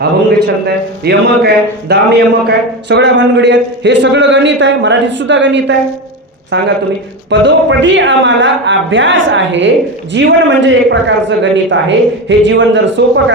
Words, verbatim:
अभंग छंद आहे, यमक आहे, दाम यमक आहे, सगळ्या भानगडी आहेत. हे सगळं गणित आहे, मराठीत सुद्धा गणित आहे. सांगा तुम्ही. पदोपदी आम्हाला अभ्यास आहे. जीवन म्हणजे एक प्रकारचं गणित आहे. हे जीवन जर सोपं